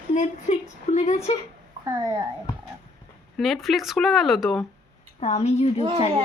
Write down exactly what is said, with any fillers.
Netflix খুলে গেছে, Netflix খুলে গেল তো, আমি ইউটিউব চালিয়ে